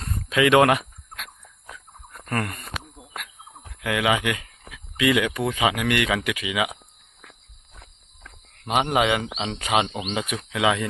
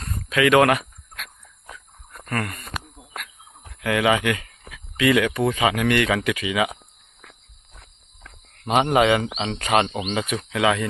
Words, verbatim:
配到呢，嗯，係啦，比例ปูฐานให้มีกันติดถีนะมันลายอันอันฐานอมนะจุเวลาเห็น